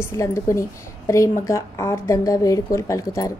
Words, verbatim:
అందుకుని ప్రేమగా ఆర్దంగా వేడుకోలు పలుకుతారు.